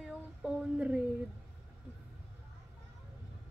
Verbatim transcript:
Yung phone red.